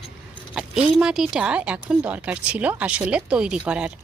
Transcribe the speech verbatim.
আর এই মাটিটা এখন দরকার ছিল আসলে তৈরি করার।